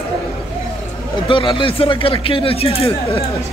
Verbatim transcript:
Don Alessandra Caracchina ci